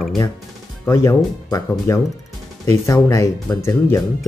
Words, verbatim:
nha, có dấu và không dấu, thì sau này mình sẽ hướng dẫn